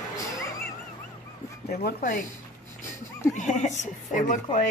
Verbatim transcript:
They look like, so they look like